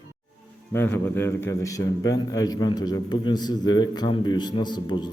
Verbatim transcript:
Merhaba değerli kardeşlerim, ben Ercüment Hoca. Bugün sizlere kan büyüsü nasıl bozulur